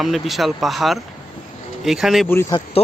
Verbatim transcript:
সামনে বিশাল পাহাড়, এখানে বুড়ি থাকতো।